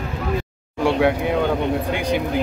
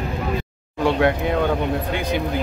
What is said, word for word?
लोग बैठे हैं और अब हमें फ्री सिम दी